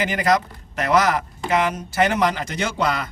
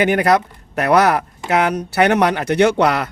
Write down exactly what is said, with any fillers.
แค่นี้นะครับแต่ว่าการใช้น้ำมันอาจจะเยอะกว่า